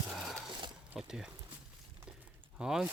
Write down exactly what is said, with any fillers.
어때요? 아,